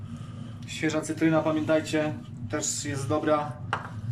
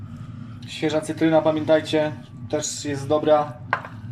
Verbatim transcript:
Świeża cytryna, pamiętajcie, też jest dobra.